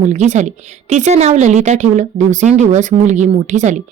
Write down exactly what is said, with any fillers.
मुलगी झाली. तिचं नाव ललिता ठेवलं. दिवसेंदिवस मुलगी मोठी झाली.